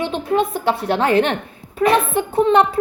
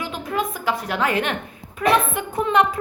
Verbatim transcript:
또 플러스 값이잖아. 얘는 플러스 콤마 플러스